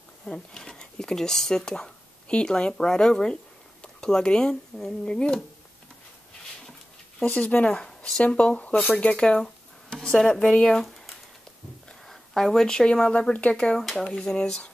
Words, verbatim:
And you can just sit the heat lamp right over it, plug it in, and you're good. This has been a simple leopard gecko setup video. I would show you my leopard gecko, so he's in his